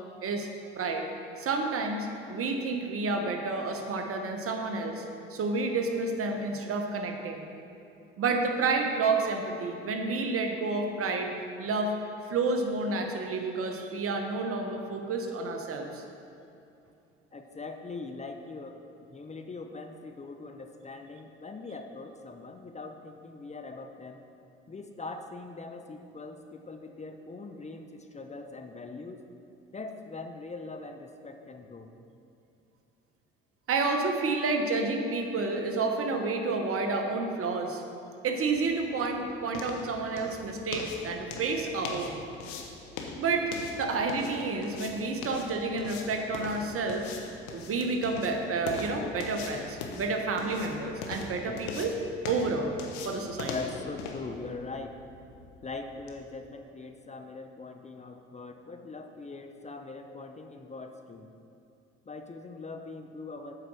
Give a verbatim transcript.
is pride. Sometimes we think we are better or smarter than someone else, so we dismiss them instead of connecting. But the pride blocks empathy. When we let go of pride, love flows more naturally because we are no longer focused on ourselves. Exactly, like your humility opens the door to understanding. When we approach someone without thinking we are above them, we start seeing them as equals, people with their own dreams, struggles, and values. That's when real love and respect can grow. I also feel like judging people is often a way to avoid our own flaws. It's easier to point, point out someone else's mistakes than to face our own. But the irony is, when we stop judging and reflect on ourselves, we become be- be- you know, better friends, better family members, and better people overall for the society. That's so true, you're right. Like uh, judgment creates a mirror pointing outward, but love creates a mirror pointing inwards too. By choosing love, we improve our